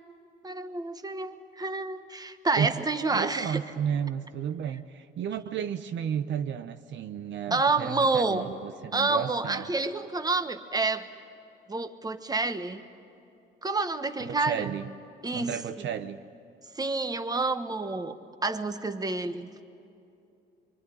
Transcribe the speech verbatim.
Tá, essa eu tô Eu enjoada. gosto, né? Mas tudo bem. E uma playlist meio italiana, assim, é, geralmente italiana, Amo, você não amo. gosta? Aquele, como que é o nome? É Vo- Bocelli? Como é o nome daquele cara? Bocelli, André Isso. Bocelli. Sim, eu amo as músicas dele.